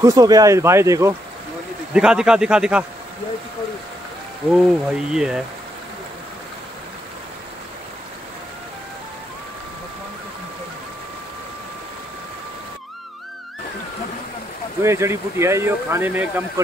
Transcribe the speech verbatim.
खुश हो गया भाई, देखो दिखा दिखा दिखा दिखा। ओ भाई ये है, जो ये जड़ी बूटी है ये खाने में एकदम